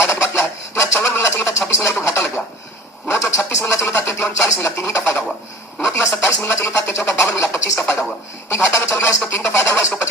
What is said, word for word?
फायदा की बात क्या है? तेरा चौवन मिलना चाहिए था, छब्बीस मिला तो घाटा लग गया। नोट जो छत्तीस मिलना चाहिए था, तिरपन चालीस मिला, तीन ही का फायदा हुआ। नोट या सत्ताईस मिलना चाहिए था, तेरह का बावन मिला, पच्चीस का फायदा हुआ। घाटा में चल गया, इसको तीन का फायदा हुआ, इसको